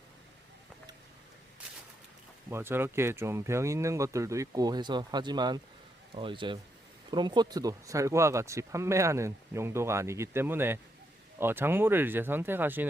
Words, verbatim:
뭐 저렇게 좀 병 있는 것들도 있고 해서 하지만 어 이제 프롬코트도 쌀과 같이 판매하는 용도가 아니기 때문에 어 작물을 이제 선택하시는